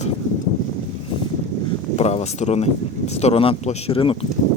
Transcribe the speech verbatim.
Права сторона, сторона площі Ринок.